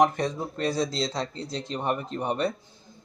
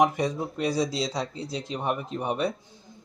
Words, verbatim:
আমার ফেসবুক পেজে দিয়ে থাকি যে কিভাবে কিভাবে